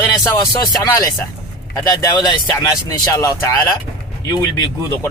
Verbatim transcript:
إن سوى الصوص استعماله هذا الدواء استعمال إن شاء الله تعالى you will be good.